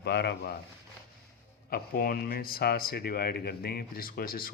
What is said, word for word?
बारह bar upon में सात से डिवाइड कर देंगे, फिर इसको ऐसे